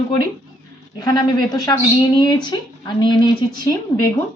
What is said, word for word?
করি। এখানে আমি বেতো শাক নিয়ে নিয়েছি আর নিয়ে নিয়েছি ছিম, বেগুন